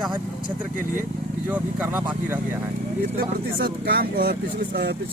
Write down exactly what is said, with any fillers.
क्षेत्र के लिए कि जो अभी करना बाकी रह गया है। कितने प्रतिशत काम पिछले